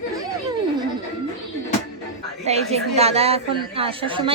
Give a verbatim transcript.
এই যে দাদা এখন আসার সময়